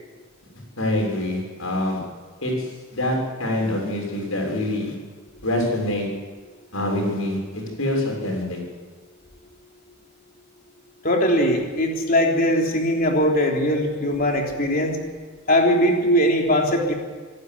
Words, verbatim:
I agree. Um, it's that kind of music that really resonates uh, with me. It feels authentic. Totally. It's like they're singing about a real human experience. Have you been to any concert?